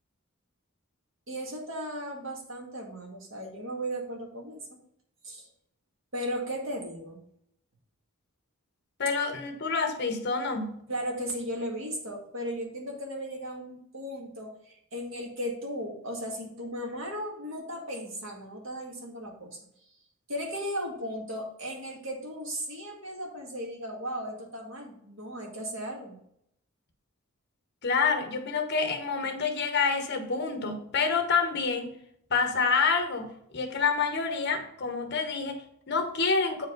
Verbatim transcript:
Y eso está bastante mal, o sea, yo no voy de acuerdo con eso. Pero, ¿qué te digo? Pero mm, tú lo has visto, ¿no? Claro que sí, yo lo he visto, pero yo entiendo que debe llegar un punto en el que tú, o sea, si tu mamá no, no está pensando, no está analizando la cosa, tiene que llegar un punto en el que tú sí empiezas a pensar y digas, wow, esto está mal, no, hay que hacer algo. Claro, yo opino que en momento llega a ese punto, pero también pasa algo, y es que la mayoría, como te dije, no quieren